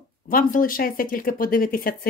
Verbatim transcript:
вам залишається тільки подивитися це